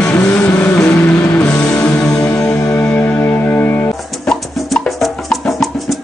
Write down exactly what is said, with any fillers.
(no speech)